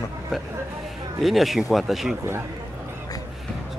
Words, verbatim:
Beh, io ne ho cinquantacinque, eh.